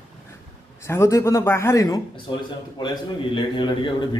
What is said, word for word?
सांग तू एपन बाहर नु सॉरी सांग तू पळे आसलो कि लेट हेला टिके गोटे